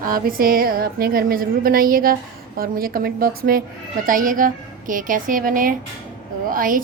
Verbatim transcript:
आप इसे अपने घर में ज़रूर बनाइएगा और मुझे कमेंट बॉक्स में बताइएगा कि कैसे बने। तो आइए